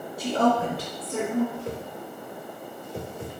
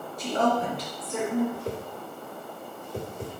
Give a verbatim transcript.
She opened certain